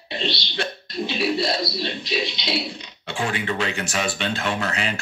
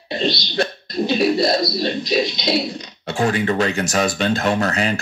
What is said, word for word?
two thousand fifteen. According to Reagan's husband, Homer Hancock,